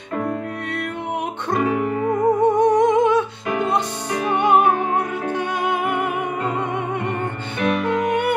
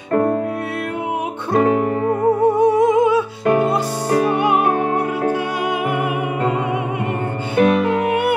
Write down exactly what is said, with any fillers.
Io crudo la sorte